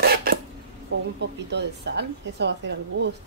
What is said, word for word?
con un poquito de sal, eso va a ser al gusto.